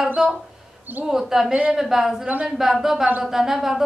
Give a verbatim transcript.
بردا بود تمام برزلام بردا بردا تنه بردا